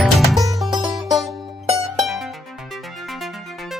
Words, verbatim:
(no speech)